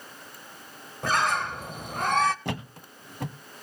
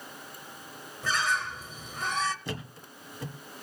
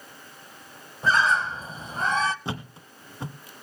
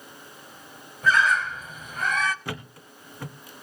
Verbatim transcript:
(no speech)